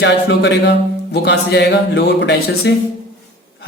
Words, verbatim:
charge flow करेगा वो कहां से जाएगा, लोअर पोटेंशियल से